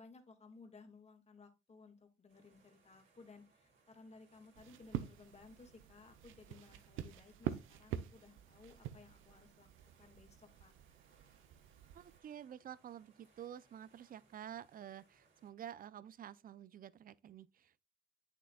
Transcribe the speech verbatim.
banyak loh kamu udah meluangkan waktu untuk dengerin cerita aku dan saran dari kamu tadi benar-benar membantu sih Kak. Aku jadi merasa lebih baik nih sekarang aku udah tahu apa yang aku harus lakukan besok Kak. Oke, baiklah kalau begitu semangat terus ya Kak, eee, semoga, eee, kamu sehat selalu juga terkait ini.